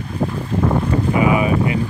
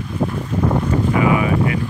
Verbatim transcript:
Uh, and